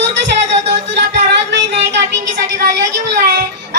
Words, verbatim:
तू कशाला जातो? तुला आपला राजमाहीत नाही का? पिंकीसाठी राजा घेऊन आहे.